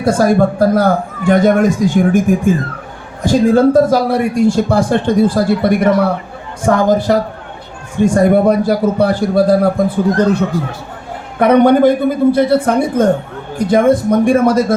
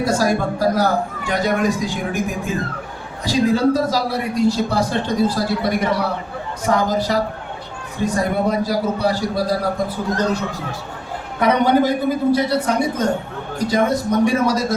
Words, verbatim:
त्या साई भक्तांना ज्या ज्या वेळेस ते शिर्डीत येतील अशी निरंतर चालणारी तीनशे पासष्ट दिवसाची परिक्रमा सहा वर्षात श्री साईबाबांच्या कृपा आशीर्वादानं आपण सुरू करू शकू. कारण मनीबाई तुम्ही तुमच्या याच्यात सांगितलं की ज्यावेळेस मंदिरामध्ये